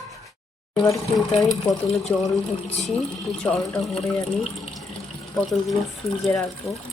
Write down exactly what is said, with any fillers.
এবার কিন্তু আমি বোতলে জল ভরছি, জলটা ভরে আমি বোতলগুলো ফ্রিজে রাখবো।